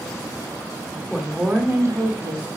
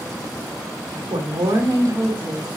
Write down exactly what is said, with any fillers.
Good morning, Hope.